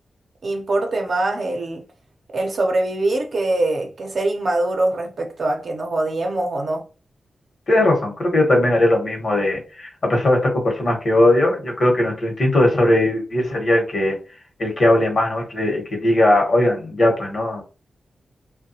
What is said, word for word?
importe más el, el sobrevivir que, que ser inmaduros respecto a que nos odiemos o no. Tienes razón, creo que yo también haré lo mismo de, a pesar de estar con personas que odio, yo creo que nuestro instinto de sobrevivir sería el que, el que hable más, ¿no? El que, el que diga, oigan, ya pues no,